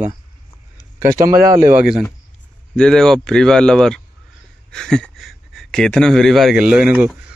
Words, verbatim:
Custom बजा ले बाकी संग जे देखो फ्री फायर लवर खेतन में फ्री फायर खेल लो इनको।